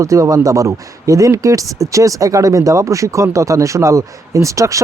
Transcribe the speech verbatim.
প্রতিভাবান দাবাড়ু। এদিন kids chess একাডেমির দাবা প্রশিক্ষণ তথা ন্যাশনাল ইনস্ট্রাকশন